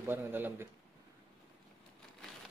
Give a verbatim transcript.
barang dalam dia.